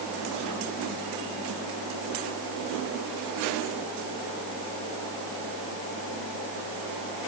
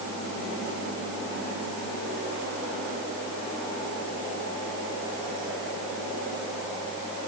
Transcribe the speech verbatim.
(no speech)